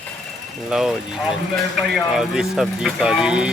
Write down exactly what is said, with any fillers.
ਲਓ ਜੀ ਆਪਦੀ ਸਬਜ਼ੀ ਤਾਜੀ